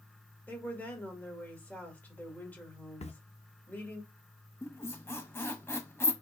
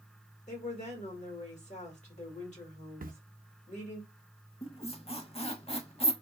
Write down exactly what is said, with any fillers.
They were then on their way south to their winter homes, leading